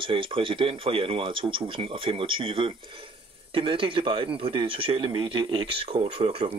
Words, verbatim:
U S A's præsident fra januar to tusind og femogtyve. Det meddelte Biden på det sociale medie X kort før klokken